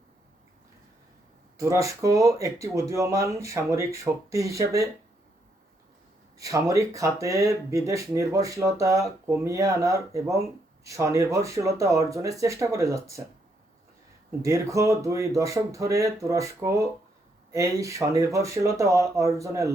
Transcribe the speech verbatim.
তুরস্ক একটি উদীয়মান সামরিক শক্তি হিসেবে সামরিক খাতে বিদেশ নির্ভরশীলতা কমিয়ে আনার এবং স্বনির্ভরশীলতা অর্জনের চেষ্টা করে যাচ্ছে। দীর্ঘ দুই দশক ধরে তুরস্ক এই স্বনির্ভরশীলতা অর্জনের